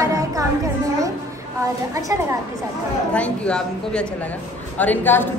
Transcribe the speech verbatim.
काम करने में और अच्छा लगा आपके साथ। थैंक यू, आप इनको भी अच्छा लगा और इनका